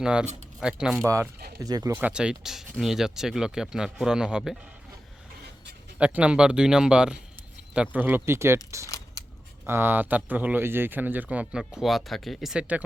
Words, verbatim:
আপনার এক নাম্বার এই যে এগুলো কাঁচা ইট নিয়ে যাচ্ছে, এগুলোকে আপনার পোড়ানো হবে। এক নাম্বার, দুই নাম্বার, তারপর হলো পিকেট, তারপর হলো এই যে এখানে যেরকম আপনার খোয়া থাকে এই সাইডটা